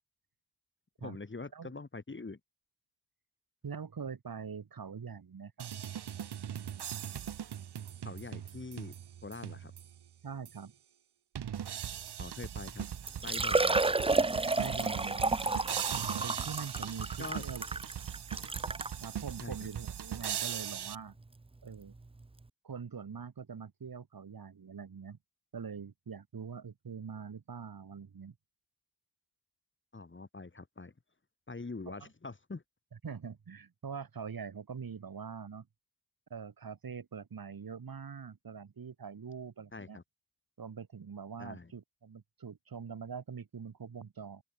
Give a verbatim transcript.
คผรับมเลยคิดว่าแล้วก็ต้องไปที่อื่นแล้วเคยไปเขาใหญ่ไหมครับเขาใหญ่ที่โคราชเหรอครับใช่ครับอ๋อเคยไปครับไปบ่อยเลยไปบ่อยเลยคือที่นั่นเขามีที่ก็เที่ยวครับผมผมอยู่ใช่ครับแถวนี้ไงก็เลยแบบว่าเออคนส่วนมากก็จะมาเที่ยวเขาใหญ่อะไรอย่างเงี้ยก็เลยอยากรู้ว่าเออเคยมาหรือเปล่าอะไรอย่างเงี้ย อ๋อไปครับไปไปอยู่เพราะว่า วัดครับ เพราะว่าเขาใหญ่เขาก็มีแบบว่าเนาะเอ่อคาเฟเปิดใหม่เยอะมากสถานที่ถ่ายรูปอะไรอย่างเงี้ยใช่ครับรวมไปถึงแบบว่าใช่จุดชมจุดชมธรรมชาติก็มีคือมันครบวงจร